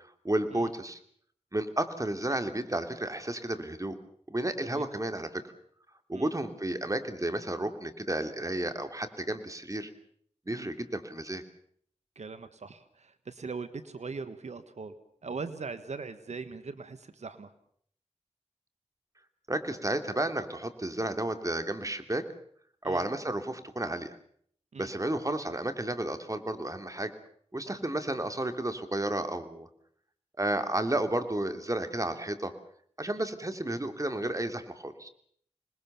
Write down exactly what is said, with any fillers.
والبوتس من أكتر الزرع اللي بيدّي على فكرة إحساس كده بالهدوء، وبينقّي الهوا كمان على فكرة. إمم. وجودهم في أماكن زي مثلًا رُكن كده للقراية أو حتى جنب السرير بيفرق جدًا في المزاج. كلامك صح، بس لو البيت صغير وفيه أطفال، أوزّع الزرع إزاي من غير ما أحس بزحمة؟ ركّز ساعتها بقى إنك تحط الزرع دوّة جنب الشباك أو على إمم. مثلًا رفوف تكون عالية، بس إمم. ابعده خالص عن أماكن لعب الأطفال برضه أهم حاجة، واستخدم مثلًا أصاري كده صغيرة أو آآ علّقوا برضه الزرع كده على الحيطة، عشان بس تحس بالهدوء كده من غير أي زحمة خالص.